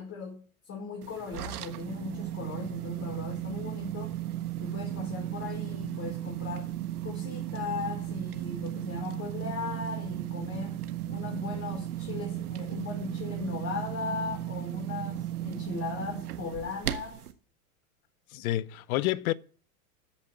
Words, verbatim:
pero son muy coloridas, tienen muchos colores, entonces la verdad está muy bonito y puedes pasear por ahí, puedes comprar cositas y lo que se llama pueblear y comer unos buenos chiles, un buen chile en nogada o unas enchiladas poblanas. Sí, oye, pero